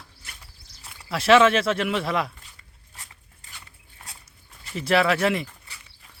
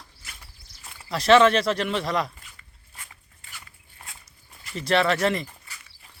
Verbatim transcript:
अशा राजाचा जन्म झाला की ज्या राजाने